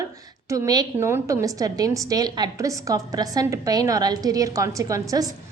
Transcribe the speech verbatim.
to make known to Mister Dinsdale at risk of present pain or ulterior consequences